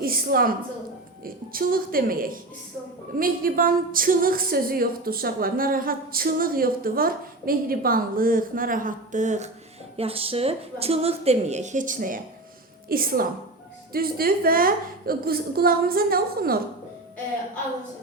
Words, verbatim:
İslamçılıq deməyək. Mehribançılıq sözü yoxdur uşaqlar. Narahatçılıq yoxdur. Var mehribanlıq, narahatlıq. Yaxşı. Çılıq deməyək heç nəyə. İslam. Düzdür və qulağımıza nə oxunur?